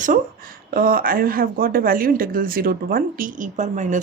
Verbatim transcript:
So uh, I have got a value integral zero to one t e power minus